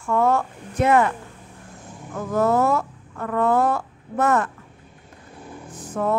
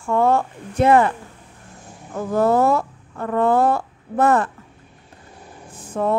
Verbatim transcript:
kha ja dha ra ba so